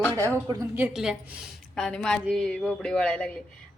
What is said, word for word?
वड्या उकडून घेतल्या आणि माझी बोबडी वळायला लागली.